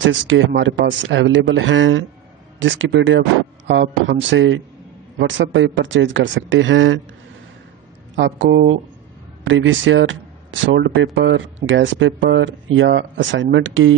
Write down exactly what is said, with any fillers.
जिसके हमारे पास अवेलेबल हैं, जिसकी पीडीएफ आप हमसे व्हाट्सएप पे परचेज कर सकते हैं। आपको previous year solved paper, gas paper या असाइनमेंट की